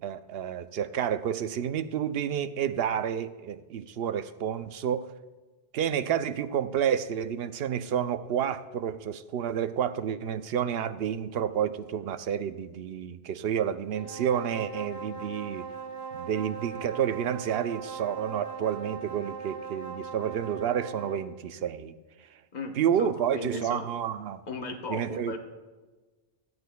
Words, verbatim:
eh, eh, cercare queste similitudini e dare eh, il suo responso, che nei casi più complessi, le dimensioni sono quattro, ciascuna delle quattro dimensioni ha dentro poi tutta una serie di, di che so io, la dimensione di, di, degli indicatori finanziari sono attualmente quelli che, che gli sto facendo usare, sono ventisei. Mm, più poi ci sono un bel po', un bel...